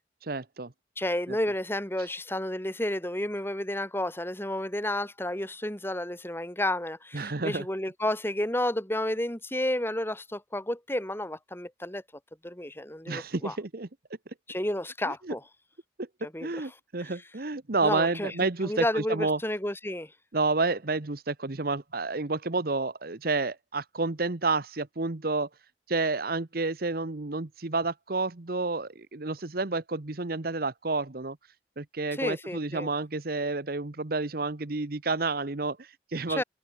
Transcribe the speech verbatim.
Certo, Cioè, noi per certo. esempio ci stanno delle sere dove io mi voglio vedè 'na cosa, lei se vo vedè n'altra, io sto in sala, lei se ne va in camera. Invece quelle cose che: "No, dobbiamo vedè insieme, allora sto qua co' te", ma no, vatte a mette a letto, vatte a dormì, cioè non ti preoccupà. Cioè io non scappo, capito? No, No, ma è perché m'è m'è son giusto, capitate ecco, pure diciamo persone così. no, ma è ma è giusto, ecco, diciamo, a in qualche modo, ehm, cioè accontentarsi appunto, cioè anche se non non si va d'accordo, i nello stesso tempo, ecco, bisogna andare d'accordo, no, perché come Sì, hai detto tu, sì, sì. diciamo, anche se per un problema, diciamo, anche di di canali, no, che ma Ce